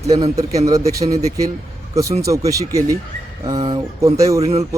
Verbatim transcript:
त्यानंतर केंद्राध्यक्षांनी देखील कसून चौकशी केली. कोणताही ओरिजिनल